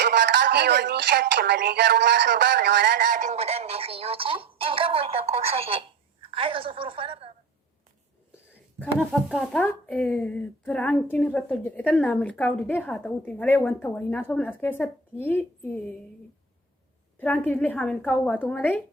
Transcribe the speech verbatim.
maqaa yooni shakke malee garuu maasoo baafne wanaan aadin godhanne fiyyuuti in qabu lakkoofsa ishee ay osoo furfana kana fakkaata firaankiin irratti hojjetan naamilkaa'u didee haa ta'uuti malee wanta waliinaa sobna as keessatti firaankiin illee haamilkaa'u baatu malee